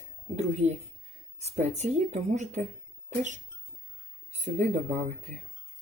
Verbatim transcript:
другі спеції, то можете теж сюди додати.